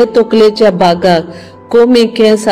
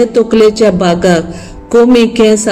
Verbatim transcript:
तोकलेच्या बागाक कोंबी केंस